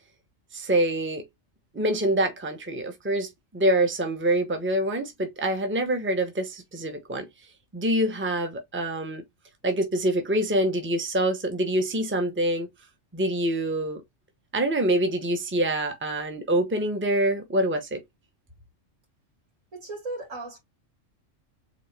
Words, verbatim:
say, mention that country. Of course, there are some very popular ones, but I had never heard of this specific one. Do you have um, like a specific reason? Did you saw? Did you see something? Did you? I don't know. Maybe did you see a an opening there? What was it? It's just that I was